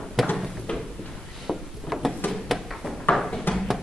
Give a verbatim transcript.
(no speech)